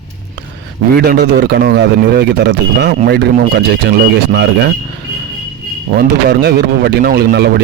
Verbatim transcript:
வீடுன்றது ஒரு கனவுங்க, அதை நிறைவேற்றி தரத்துக்கு தான் my dream home construction Lokesh நான் இருக்கேன். வந்து பாருங்கள், விருப்பப்பட்டீங்கன்னா உங்களுக்கு நல்லபடியாக